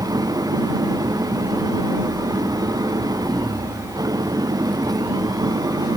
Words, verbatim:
(no speech)